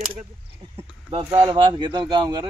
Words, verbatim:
दस साल बाद खत्म काम कर